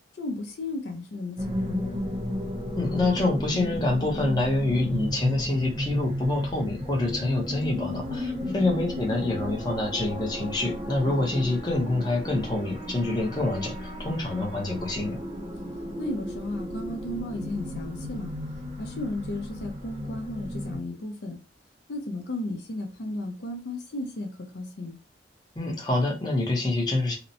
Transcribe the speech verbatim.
这种不信任感是怎么形成的呢？嗯，那这种不信任感部分来源于以前的信息披露不够透明，或者曾有争议报道。社交媒体呢，也容易放大质疑的情绪。那如果信息更公开、更透明，证据链更完整，通常能缓解不信任。那有时候啊，官方通报已经很详细了，还是有人觉得是在公关或者只讲了一部分。那怎么更理性的判断官方信息的可靠性呢？嗯，好的，那你对信息真实性